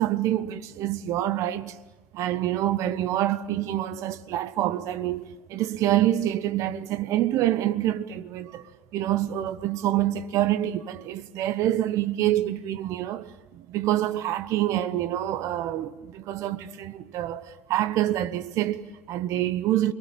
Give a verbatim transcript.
something which is your right. And you know, when you are speaking on such platforms, I mean, it is clearly stated that it's an end-to-end encrypted with, you know, so, with so much security. But if there is a leakage between, you know, because of hacking, and you know, um, because of different uh, hackers that they sit and they use it